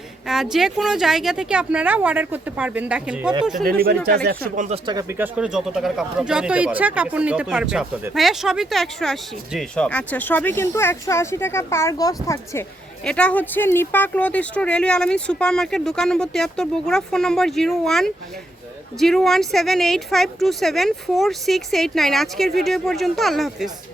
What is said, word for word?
যে কোনো জায়গা থেকে আপনারা অর্ডার করতে পারবেন। দেখেন কত সুন্দর ডেলিভারি চার্জ একশো পঞ্চাশ টাকা বিকাশ করে যত টাকার কাপড় আপনি যত ইচ্ছা কাপড় নিতে পারবেন। ভাইয়া সবই তো একশো আশি? জি সব। আচ্ছা সবই কিন্তু একশো আশি টাকা পার গজ থাকছে। এটা হচ্ছে নিপা ক্লথ স্টোর, রেলওয়ে আলামিন সুপার মার্কেট, দোকান নম্বর তিয়াত্তর, Bogura. Phone number zero one zero one seven eight five two seven four six eight nine. আজকের ভিডিও পর্যন্ত, আল্লাহ হাফিজ।